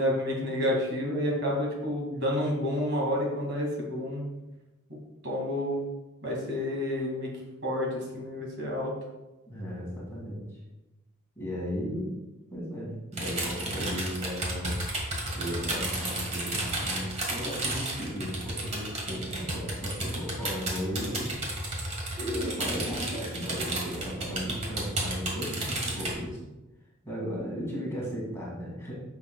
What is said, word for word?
é meio que negativa e acaba, tipo, dando um boom uma hora e quando dá esse boom, o tombo vai ser meio que forte, assim, né? Vai ser alto. É, exatamente. E aí, pois é. Daí você pode agora eu tive que aceitar, né?